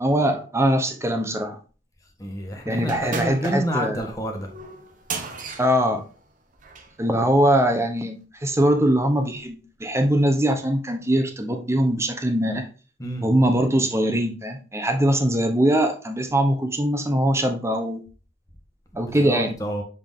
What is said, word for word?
هو أنا نفس الكلام بصراحة. يعني يعني إحنا بح إحنا بحس بحس جيلنا عدّى الحوار ده. آه، اللي هو يعني باحس برضه اللي هُم بيحب بيحبّوا الناس دي عشان كان في ارتباط بيهم بشكلٍ ما إمم. وهُم برضه صغيرين فاهم، يعني حد مثلًا زي أبويا كان بيسمع أم كلثوم مثلًا وهو شاب أو أو كده يعني. بالضبط آه.